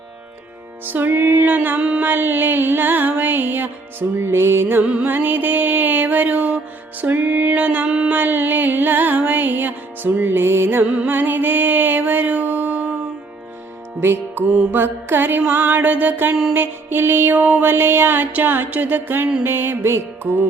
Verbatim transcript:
ಸುಳ್ಳು ನಮ್ಮಲ್ಲಿಲ್ಲವಯ್ಯ, ಸುಳ್ಳೇ ನಮ್ಮನಿ ದೇವರು. ಸುಳ್ಳು ನಮ್ಮಲ್ಲಿಲ್ಲವಯ್ಯ, ಸುಳ್ಳೇ ನಮ್ಮನಿ ದೇವರು. ಬೆಕ್ಕು ಬಕ್ಕರಿ ಮಾಡೋದ ಕಂಡೆ, ಇಲಿಯೋ ವಲೆಯ ಚಾಚುದ ಕಂಡೆ. ಬೆಕ್ಕು